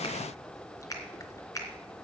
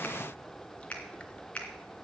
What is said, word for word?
(no speech)